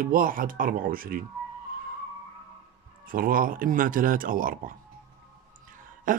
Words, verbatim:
واحد أربعة وعشرين، فالراء إما ثلاث أو أربعة.